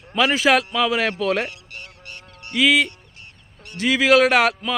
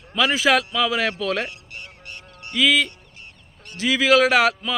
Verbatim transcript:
മനുഷ്യാത്മാവിനെ പോലെ ഈ ജീവികളുടെ ആത്മാ